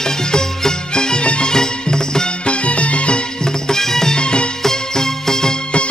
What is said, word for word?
(no speech)